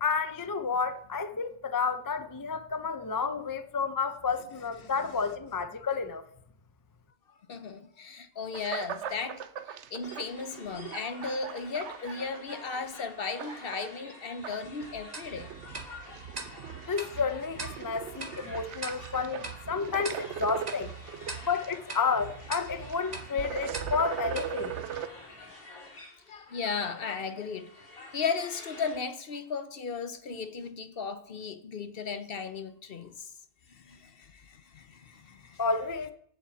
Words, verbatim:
And you know what? I feel proud that we have come a long way from our first month that wasn't magical enough. Oh yes, that infamous mug. And uh, yet here we are surviving, thriving, and learning every day. This journey is messy, emotional, funny, sometimes exhausting, but it's ours and it won't trade it for anything. Yeah, I agreed. Here is to the next week of cheers, creativity, coffee, glitter, and tiny victories. Always.